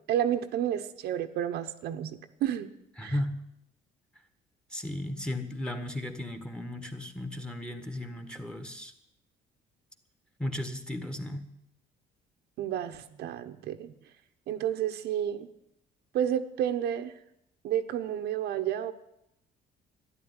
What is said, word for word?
El ambiente también es chévere, pero más la música. Sí, sí, la música tiene como muchos, muchos ambientes y muchos, muchos estilos, ¿no? Bastante. Entonces sí, pues depende de cómo me vaya